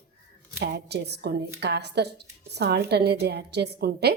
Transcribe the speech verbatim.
Add చేసుకోండి. కాస్త salt అనేది యాడ్ చేసుకుంటే